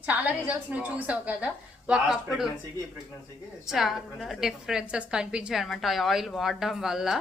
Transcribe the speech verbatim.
చాలా రిజల్ట్స్ నువ్వు చూసావు కదా, ఒకప్పుడు చాలా డిఫరెన్సెస్ కనిపించాయి అనమాట ఆయిల్ వాడడం వల్ల.